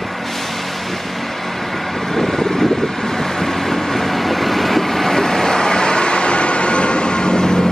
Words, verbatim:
(no speech)